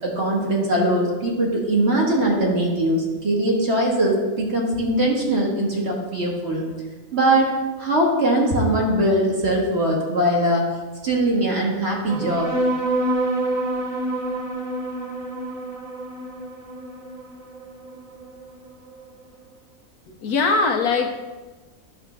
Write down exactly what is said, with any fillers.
A confidence allows people to imagine alternatives. Career choices becomes intentional instead of fearful. But how can someone build self-worth while uh, still in an unhappy job? Yeah, like